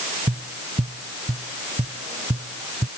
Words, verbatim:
(no speech)